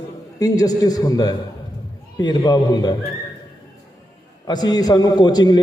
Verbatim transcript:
Injustice ਹੁੰਦਾ ਹੈ, ਭੇਦਭਾਵ ਹੁੰਦਾ ਹੈ। ਅਸੀਂ ਸਾਨੂੰ ਕੋਚਿੰਗ